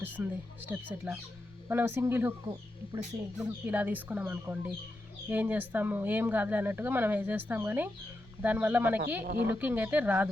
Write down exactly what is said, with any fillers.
వస్తుంది స్టెప్స్ ఇట్లా మనం సింగిల్ హుక్ ఇప్పుడు సింగిల్ హుక్ ఇలా తీసుకున్నాం అనుకోండి, ఏం చేస్తాము ఏం కాదులే అన్నట్టుగా మనం ఏం చేస్తాం, కానీ దానివల్ల మనకి ఈ లుకింగ్ అయితే రాదు.